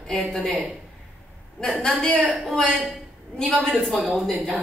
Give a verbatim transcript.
えーっとねななんでお前にばんめの妻がおんねんって話